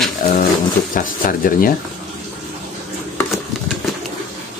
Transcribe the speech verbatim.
uh, untuk cas chargernya.